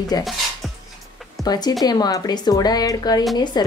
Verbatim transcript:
જાય. પછી તેમાં આપણે સોડા એડ કરીને